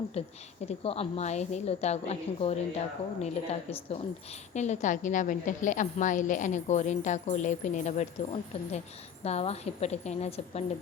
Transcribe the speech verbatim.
ఉంటుంది. ఇదిగో అమ్మాయి నీళ్ళు తాగు అని గోరింటాకు నీళ్ళు తాగిస్తూ ఉంటుంది. నీళ్ళు తాగిన వెంటనే అమ్మాయిలే అని గోరింటాకు లేపి నిలబెడుతూ ఉంటుంది. బావా ఇప్పటికైనా చెప్పండి